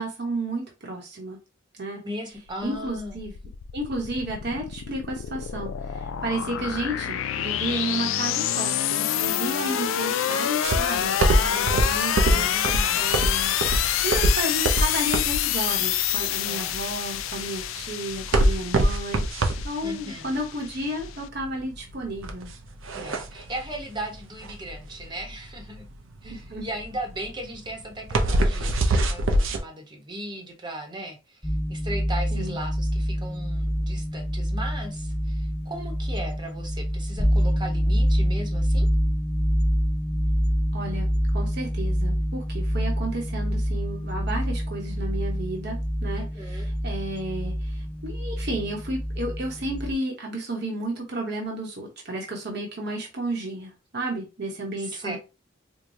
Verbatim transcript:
relação muito próxima, né. Mesmo? Ah. Inclusive inclusive até te explico a situação, parecia que a gente vivia em uma casa só, vivia num texto sabe, eh, e a gente passaria muitas horas com a minha avó, com a minha tia, com a minha mãe, então Uhum. quando eu podia, eu estava ali disponível. É a realidade do imigrante, né. E ainda bem que a gente tem essa tecnologia, faz chamada de vídeo pra, né, estreitar esses Sim. laços que ficam distantes. Mas, como que é pra você? Precisa colocar limite mesmo assim? Olha, com certeza, porque foi acontecendo, assim, há várias coisas na minha vida, né, Uhum. eh, enfim, eu fui eu eu sempre absorvi muito o problema dos outros, parece que eu sou meio que uma esponjinha, sabe, nesse ambiente fami Certo.